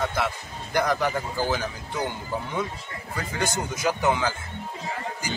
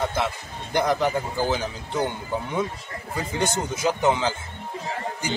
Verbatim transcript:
قطعت الدقه بتاعتك مكونه من توم وكمون وفلفل اسود وشطه وملح.